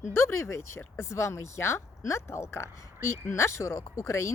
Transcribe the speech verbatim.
Добрий вечір! З вами я, Наталка, і наш урок української.